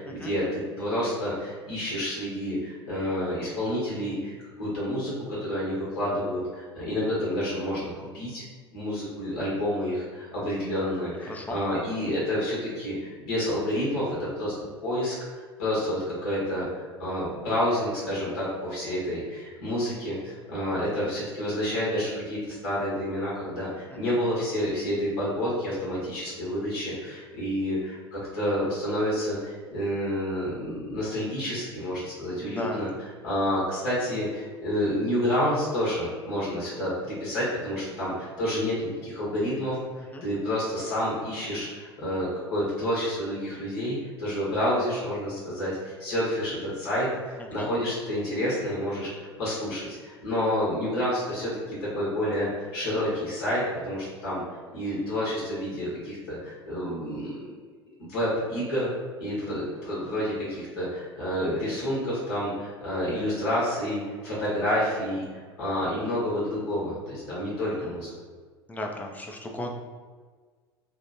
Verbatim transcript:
Мгм. где ты просто ищешь среди, э, исполнителей какую-то музыку, которую они выкладывают. Э, иногда там даже можно купить музыку, альбомы их определенные. Хорошо. А, и это все-таки без алгоритмов, это просто поиск, просто вот какая-то а, браузинг, скажем так, по всей этой музыке. А, это все-таки возвращает даже в какие-то старые времена, когда не Мгм. было все, всей этой подборки, автоматической выдачи, и как-то становится э, ностальгически, можно сказать, Да. уютно. А, кстати, э, Newgrounds тоже можно сюда приписать, потому что там тоже нет никаких алгоритмов. Мгм. Ты просто сам ищешь э, какое-то творчество других людей, тоже браузишь, можно сказать, серфишь этот сайт, Окей. находишь что-то интересное и можешь послушать. Но Newgrounds это все-таки такой более широкий сайт, потому что там и творчество в виде каких-то эм, веб-игр, и вро- вро- вроде каких-то э, рисунков, там, э, иллюстраций, фотографий а, и многого другого. То есть там не только Мгм. музыка. Да, прям всё что угодно.